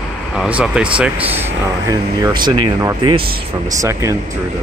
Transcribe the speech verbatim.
Uh, this is update six uh, here in New York City in the Northeast from the second through the